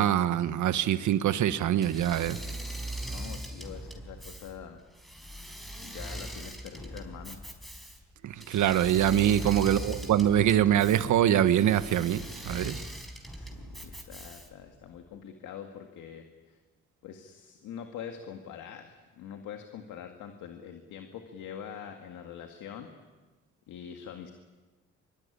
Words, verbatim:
así cinco o seis años ya, ¿eh? Vamos, tío, esa cosa ya la tienes perdida, hermano. Claro, ella a mí como que cuando ve que yo me alejo ya viene hacia mí, ¿sabes? Está, está, está muy complicado porque pues no puedes comparar, no puedes comparar tanto el, el tiempo que lleva en la relación y su amistad